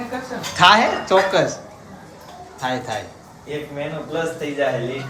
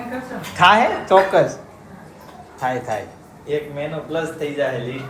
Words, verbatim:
થાય ચોક્કસ થાય થાય એક મેનુ પ્લસ થઈ જાય.